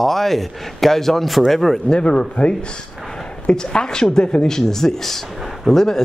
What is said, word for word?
I goes on forever, it never repeats. Its actual definition is this: the limit